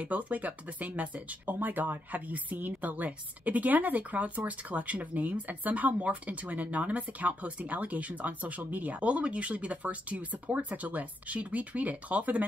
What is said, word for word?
They both wake up to the same message. Oh my god, have you seen the list? It began as a crowdsourced collection of names and somehow morphed into an anonymous account posting allegations on social media. Ola would usually be the first to support such a list. She'd retweet it, call for the